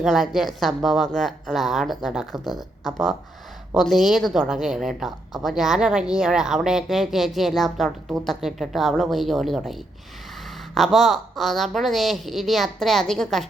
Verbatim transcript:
കളഞ്ഞ സംഭവങ്ങളാണ് നടക്കുന്നത്. അപ്പോൾ ഒന്നേന്ന് തുടങ്ങുകയാണ് കേട്ടോ. അപ്പോൾ ഞാനിറങ്ങി അവിടെയൊക്കെ ചേച്ചിയെല്ലാം തൂത്തൊക്കെ ഇട്ടിട്ട് അവൾ പോയി ജോലി തുടങ്ങി. അപ്പോൾ നമ്മൾ ഇനി അത്ര അധികം കഷ്ട